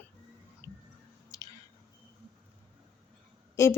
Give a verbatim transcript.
এই